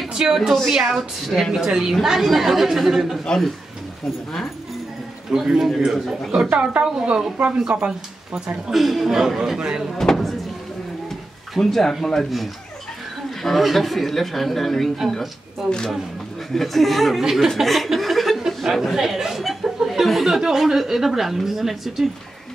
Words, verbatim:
Get your Toby out, let me tell you. Probin couple. What's that? Left, left hand and ring finger. Oh.